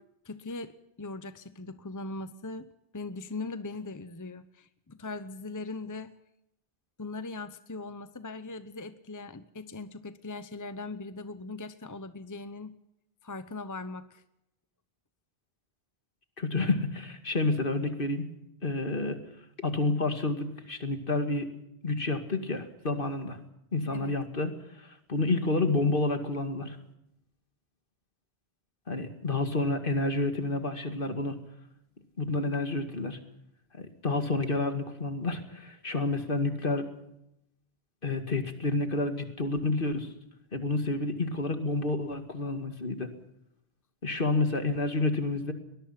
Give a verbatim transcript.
kötüye yoracak şekilde kullanılması beni düşündüğümde beni de üzüyor. Bu tarz dizilerin de bunları yansıtıyor olması belki de bizi etkileyen, en çok etkileyen şeylerden biri de bu. Bunun gerçekten olabileceğinin farkına varmak. Kötü. Şey mesela örnek vereyim. Ee, atomu parçaladık, işte nükleer bir güç yaptık ya zamanında. İnsanlar Evet. yaptı. Bunu ilk olarak bomba olarak kullandılar. Hani daha sonra enerji üretimine başladılar bunu. Bundan enerji ürettiler. Hani daha sonra yararını kullandılar. Şu an mesela nükleer e, tehditlerin ne kadar ciddi olduğunu biliyoruz. E, bunun sebebi de ilk olarak bomba olarak kullanılmasıydı. E, şu an mesela enerji üretimimizde